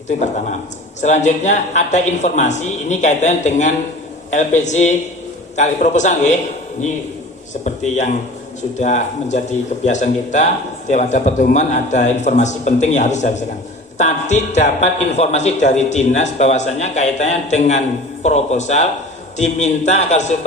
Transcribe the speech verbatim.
Itu yang pertama. Selanjutnya ada informasi ini kaitan dengan L P G kali proposal ya. Ini seperti yang sudah menjadi kebiasaan kita, tiap ada pertemuan ada informasi penting yang harus disampaikan. Tadi dapat informasi dari dinas bahwasanya kaitannya dengan proposal diminta agar